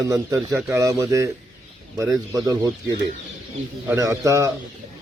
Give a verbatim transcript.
नंतरच्या काळामध्ये बरेच बदल होत गेले आणि आता